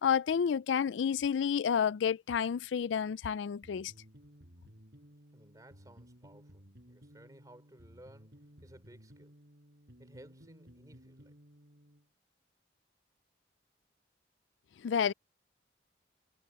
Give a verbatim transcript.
uh, thing you can easily uh, get time freedoms and increased. And that sounds powerful because learning how to learn is a big skill. It helps in any field like. Very